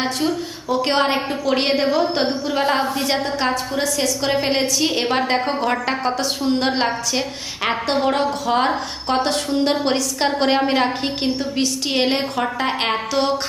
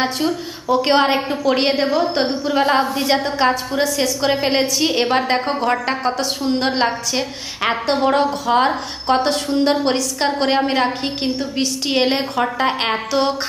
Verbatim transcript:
আচুর ওকেও আর একটু পরিয়ে দেব। তো দুপুরবেলা অবধি যা তো কাজ পুরো শেষ করে ফেলেছি। এবার দেখো ঘরটা কত সুন্দর লাগছে, এত বড় ঘর কত সুন্দর পরিষ্কার করে আমি রাখি, কিন্তু বৃষ্টি এলে ঘরটা এত